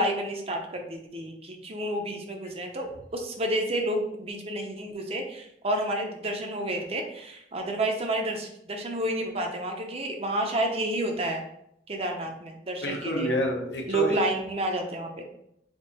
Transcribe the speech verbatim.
लड़ाई करनी स्टार्ट कर दी थी कि क्यों वो बीच में घुस रहे हैं, तो उस वजह से लोग बीच में नहीं घुसे और हमारे दर्शन हो गए थे। अदरवाइज तो हमारे दर्श, दर्शन हो ही नहीं पाते वहाँ, क्योंकि वहाँ शायद यही होता है केदारनाथ में दर्शन के लिए, लोग लाइन में आ जाते हैं वहाँ पे।